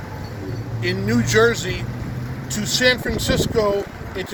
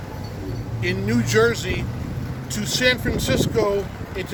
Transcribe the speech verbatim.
in New Jersey to San Francisco